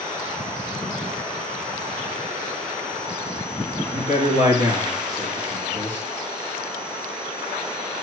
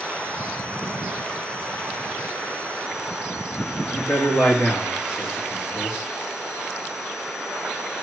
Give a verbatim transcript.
"You better lie down," said the Princess.